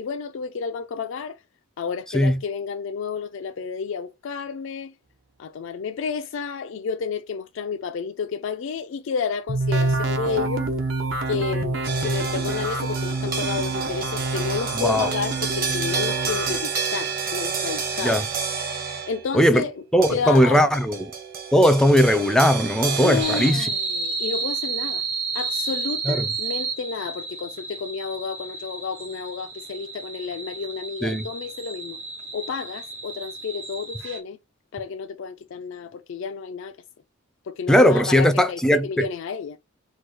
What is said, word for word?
bueno, tuve que ir al banco a pagar, ahora esperar Sí. que vengan de nuevo los de la P D I a buscarme, a tomarme presa y yo tener que mostrar mi papelito que pagué y quedará a consideración de ellos que si me perdonan eso porque no están pagados los intereses que no los puedo Wow. pagar porque el tribunal los tiene que dictar, no los ha Ya. dictado. Oye, pero Entonces todo está muy queda... raro. Todo está muy irregular, ¿no? Todo es rarísimo. Ay, y no puedo hacer nada, Claro. absolutamente nada, porque consulté con mi abogado, con otro abogado, con un abogado especialista, con el marido de una amiga, y Sí. todos me dicen lo mismo. O pagas o transfiere todos tus bienes para que no te puedan quitar nada, porque ya no hay nada que hacer. Porque no le Claro, van pero a si ya pagar te está, treinta y si ya siete te, millones a ella.